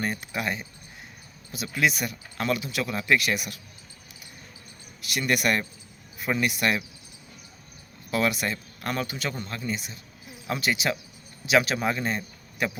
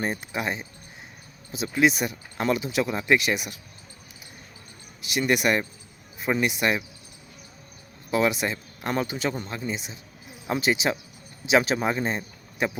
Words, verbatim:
नाहीत काय sir, please sir, आम्हाला तुमच्याकडून अपेक्षा आहे सर. शिंदे साहेब, फडणवीस साहेब, पवार साहेब, आम्हाला तुमच्याकडून मागणी आहे सर. आमच्या इच्छा ज्या आमच्या मागण्या आहेत त्या